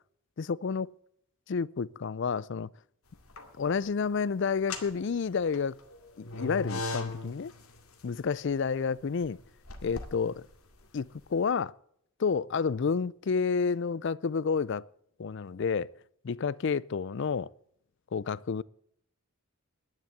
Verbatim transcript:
で、そこの中高一貫は、その、同じ名前の大学よりいい大学、いわゆる一般的にね、難しい大学に、えっと、行く子は、と、あと文系の学部が多い学校なので、理科系統のこう学部